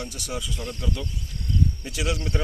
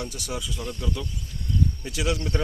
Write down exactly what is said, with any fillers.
सहर्ष स्वागत करतो। निश्चितच मित्र